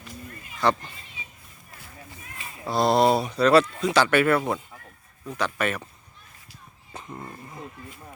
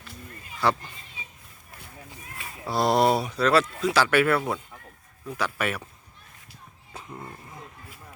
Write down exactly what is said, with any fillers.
ครับอ๋อแสดงว่าเพิ่งตัดไปใช่ไหมครับหมดเพิ่งตัดไปครับ